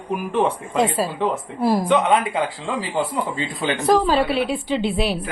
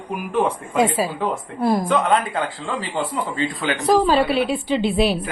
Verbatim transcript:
కుంటూ వస్తాయి, పరిగెత్తుకుంటూ వస్తాయి. సో అలాంటి కలెక్షన్ లో మీకోసం ఒక బ్యూటిఫుల్ ఐటమ్. సో మరొక లేటెస్ట్ డిజైన్